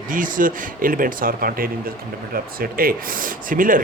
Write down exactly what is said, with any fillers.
These uh, elements are contained in the fundamental set A. Similarly,